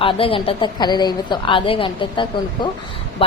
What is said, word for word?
आधा घंटा तक खड़े रही, मतलब आधे घंटे तक उनको